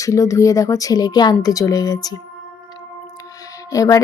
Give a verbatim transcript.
ছিল ধুয়ে দেখো ছেলেকে আনতে চলে গেছি। এবারে